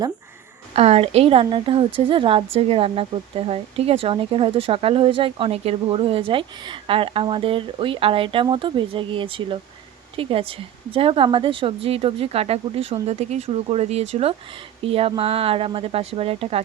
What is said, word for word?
আর এই রান্নাটা হচ্ছে যে রাত জেগে রান্না করতে হয়, ঠিক আছে। অনেকের হয়তো সকাল হয়ে যায়, অনেকের ভোর হয়ে যায়, আর আমাদের ওই আড়াইটা মতো বেজে গিয়েছিল, ঠিক আছে। যাই হোক, আমাদের সবজি টবজি কাটাকুটি সন্ধ্যা থেকেই শুরু করে দিয়েছিল পিয়া, মা আর আমাদের পাশের বাড়ি একটা